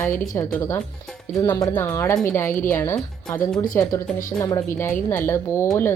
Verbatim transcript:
വിനാഗിരി ചേർത്ത് കൊടുക്കാം. ഇത് നമ്മുടെ നാടൻ വിനാഗിരിയാണ്. അതും കൂടി ചേർത്ത് കൊടുത്തതിന് ശേഷം നമ്മുടെ വിനാഗിരി നല്ലതുപോലെ